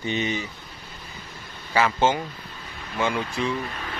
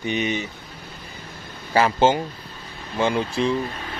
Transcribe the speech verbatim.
di kampung menuju